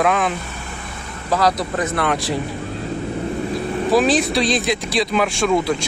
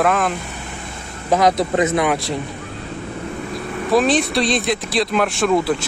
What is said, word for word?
ран, багато призначень. По місту їздять такі от маршруточки.